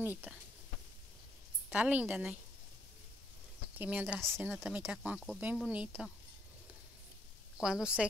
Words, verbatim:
Bonita. Tá linda, né? Aqui minha dracena também tá com uma cor bem bonita, ó. Quando secar